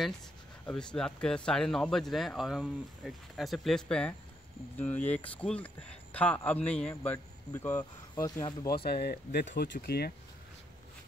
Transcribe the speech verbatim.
Friends अब इस रात के साढ़े नौ बज रहे हैं और हम एक ऐसे प्लेस पे हैं। ये एक स्कूल था, अब नहीं है, बट बिकॉज यहाँ पे बहुत सारे डेथ हो चुकी हैं।